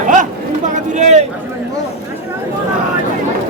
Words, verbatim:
হ্যাঁ বাগাতুরে